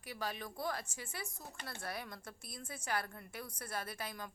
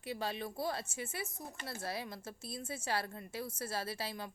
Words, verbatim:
के बालों को अच्छे से सूख ना जाए, मतलब तीन से चार घंटे, उससे ज़्यादा टाइम आप